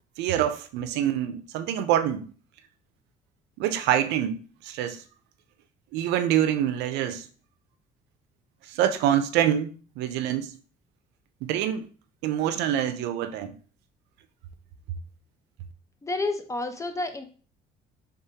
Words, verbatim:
fear of missing something important, which heightened stress even during leisures. Such constant vigilance drain emotional energy over time. There is also the